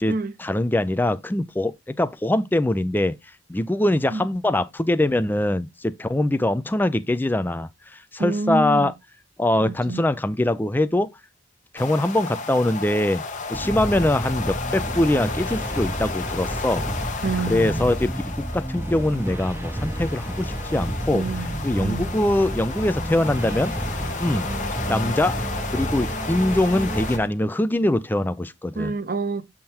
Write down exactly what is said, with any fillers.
이제 음, 다른 게 아니라 큰 보험, 그러니까 보험 때문인데 미국은 이제 음, 한 번 아프게 되면은 이제 병원비가 엄청나게 깨지잖아. 음, 설사 어 맞아. 단순한 감기라고 해도 병원 한 번 갔다 오는데 심하면은 한 몇백 불이나 깨질 수도 있다고 들었어. 음, 그래서 이제 미국 같은 경우는 내가 뭐 선택을 하고 싶지 않고 음, 이 영국 영국에서 태어난다면 음 남자 그리고 인종은 백인 아니면 흑인으로 태어나고 싶거든. 음, 어,